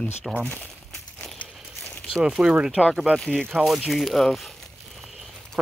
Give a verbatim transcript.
storm. So if we were to talk about the ecology of